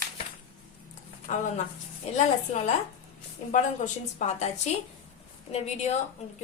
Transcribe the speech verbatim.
அவ்வளோதான். எல்லா லெசனோட important questions பார்த்தாச்சு. இந்த வீடியோ உங்களுக்கு